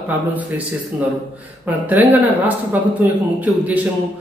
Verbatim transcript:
Problems face చేస్తున్నారు. మన తెలంగాణ రాష్ట్ర ప్రభుత్వం యొక్క ముఖ్య ఉద్దేశము